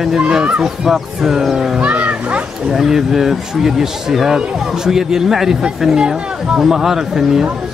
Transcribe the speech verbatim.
توفقت يعني بشويه ديال الاجتهاد، شويه ديال المعرفه الفنيه والمهاره الفنيه.